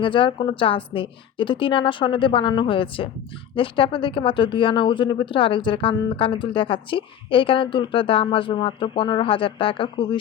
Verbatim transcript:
ভেঙে যাওয়ার কোনো চান্স নেই, যেহেতু তিন আনা স্বর্ণ দিয়ে বানানো হয়েছে। নেক্সট আপনাদেরকে মাত্র দুই আনা ওজনের ভিতরে আরেক জোড়া কান কানের দুল দেখাচ্ছি। এই কানের দুলটার দাম আসবে মাত্র পনেরো হাজার টাকা। খুবই